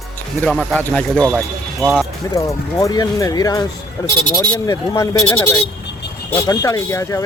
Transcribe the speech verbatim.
મિત્રો આમાં કાચ નાખ્યો જો ભાઈ વાહ મિત્રો મોરિયન ને વિરાંશ એટલે મોરિયન ને ધ્રુમાન બે છે ને ભાઈ કંટાળી ગયા છે.